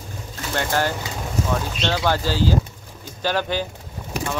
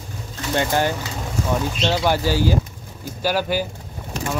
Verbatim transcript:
बैठा है और इस तरफ आ जाइए, इस तरफ है हम